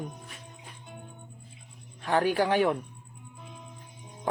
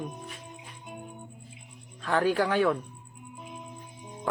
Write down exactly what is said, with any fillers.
Hari ka ngayon.